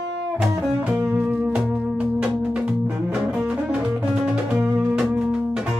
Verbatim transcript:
(no speech)